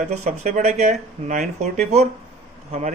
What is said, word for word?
तो सबसे बड़ा क्या है नाइन फोर्टी फोर, हमारी